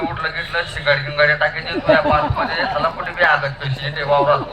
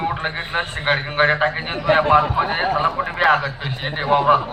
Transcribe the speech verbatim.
उठलं घेतलं गाडी गाड्या टाकायची तुझ्या पाच मध्ये झाला कुठे बी आगत पैसे ते वावरात